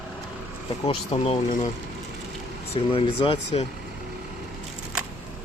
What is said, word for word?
Також встановлена сигналізація.